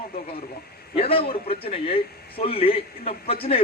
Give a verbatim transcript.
உட்காந்துருக்கோம். ஏதோ ஒரு பிரச்சனையை சொல்லி இந்த பிரச்சனை